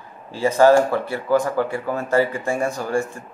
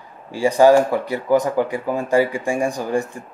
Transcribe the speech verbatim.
Y ya saben, cualquier cosa, cualquier comentario que tengan sobre este